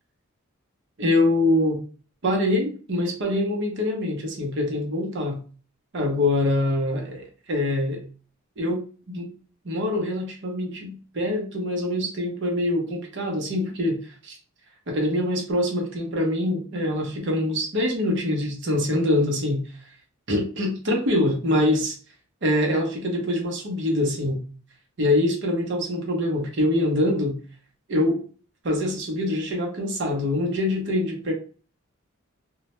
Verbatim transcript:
Eu parei, mas parei momentaneamente, assim, pretendo voltar. Agora, é, eu moro relativamente perto, mas ao mesmo tempo é meio complicado, assim, porque a academia mais próxima que tem para mim, é, ela fica uns dez minutinhos de distância andando, assim, tranquilo, mas é, ela fica depois de uma subida, assim. E aí isso para mim estava sendo um problema, porque eu ia andando, eu fazia essa subida, eu já chegava cansado. Um dia de treino de perna.